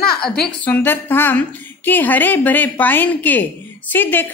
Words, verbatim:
इतना अधिक सुंदर था कि हरे भरे पाइन के सीधे